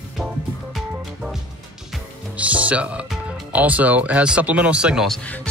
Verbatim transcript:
So, also, it has supplemental signals.